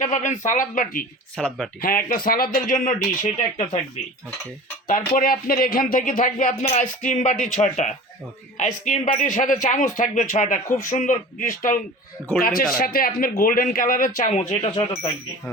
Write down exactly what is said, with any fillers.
একটা পাবেন সালাদ বাটি, সালাদ বাটি হ্যাঁ একটা সালাদের জন্য ডিশ, এটা একটা থাকবে। ওকে, তারপরে আপনার এখান থেকে থাকবে আপনার আইসক্রিম বাটি ছয়টা, আইসক্রিম বাটির সাথে চামচ থাকবে ছয়টা, খুব সুন্দর ক্রিস্টাল কাচের সাথে আপনার গোল্ডেন কালারের চামচ, এটা ছয়টা থাকবে।